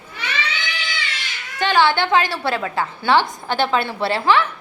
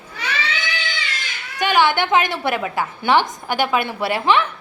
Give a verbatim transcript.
ચાલો અદા ફાડીને ઉપર બેટા નક્સ અદા ફાડીને ઉપર હા